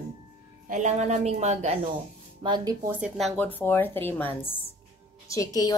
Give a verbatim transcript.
Kailangan naming mag, ano, mag-deposit ng good for three months. Cheque yun.